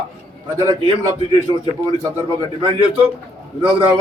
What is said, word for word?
ప్రజలకు ఏం లబ్ధి చేసినో చెప్పమని సందర్భంగా డిమాండ్ చేస్తూ వినోదరావు